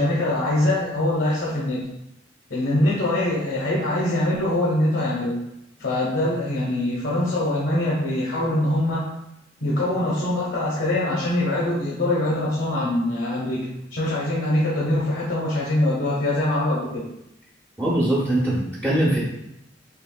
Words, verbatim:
يعني كده عايزاه هو اللي هيحصل في الناتو، اللي الناتو هي هيبقى عايز يعمله هو اللي الناتو هيعمله. فده يعني فرنسا والمانيا بيحاولوا ان هم يقووا نفسهم اكتر عسكريا عشان يبعدوا يقدروا يبعدوا نفسهم عن امريكا، عشان مش عايزين امريكا تديهم في حته هم مش عايزين يودوها فيها زي ما عملوا قبل كده. هو بالظبط انت بتتكلم في